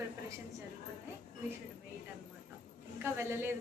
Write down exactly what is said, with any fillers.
Preparations జరుగుతున్నాయి. We should wait అనమాట. ఇంకా వెళ్ళలేదు